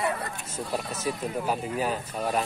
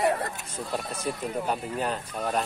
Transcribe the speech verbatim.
super gesit untuk kambingnya sawaran.